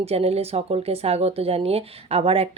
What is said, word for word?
চ্যানেলে সকলকে স্বাগত জানিয়ে আবার একটা